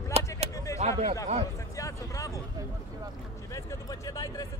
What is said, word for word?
Place că gândești rapid acolo, să-ți iasă, bravo! Și vezi că după ce dai trebuie să